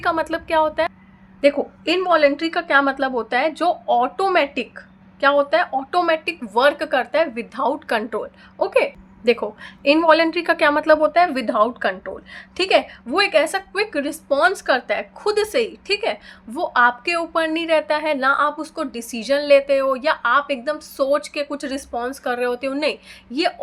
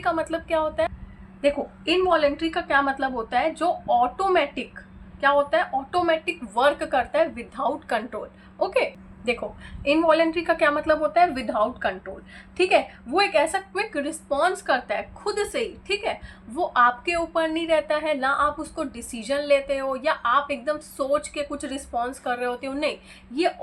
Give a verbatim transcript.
का मतलब क्या होता है? देखो, इनवॉलेंट्री का क्या मतलब होता है? जो ऑटोमेटिक क्या होता है? ऑटोमेटिक वर्क करता है विदाउट कंट्रोल। ओके, देखो इनवॉलेंट्री का क्या मतलब होता है? Without control. ठीक है, वो एक ऐसा क्विक रिस्पॉन्स करता है खुद से ही। ठीक है, वो आपके ऊपर नहीं रहता है, ना आप उसको डिसीजन लेते हो या आप एकदम सोच के कुछ रिस्पॉन्स कर रहे होते हो, नहीं, ये